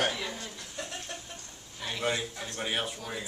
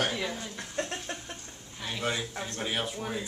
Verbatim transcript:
Anybody, anybody else worrying